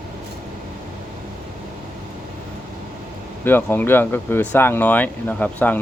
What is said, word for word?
เรื่องของเรื่องก็คือสร้างน้อยนะครับสร้าง